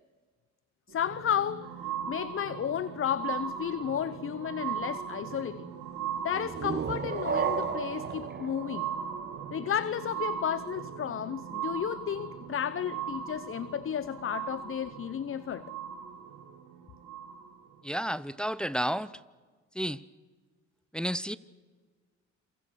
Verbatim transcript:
Somehow made my own problems feel more human and less isolating. There is comfort in knowing the place keeps moving. Regardless of your personal storms, do you think travel teaches empathy as a part of their healing effort? Yeah, without a doubt. See, when you see